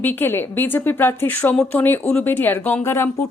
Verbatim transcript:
বিকেলে বিজেপি প্রার্থীর সমর্থনে উলুবেড়িয়ার গঙ্গারামপুর